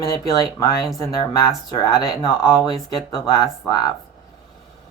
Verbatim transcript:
manipulate minds and they're master at it, and they'll always get the last laugh.